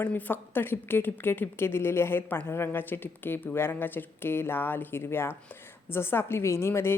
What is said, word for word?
पण मी फक्त ठिपके ठिपके ठिपके दिलेले आहेत. पांढऱ्या रंगाचे ठिपके, पिवळ्या रंगाचे ठिपके, लाल, हिरव्या, जसं आपली वेणीमध्ये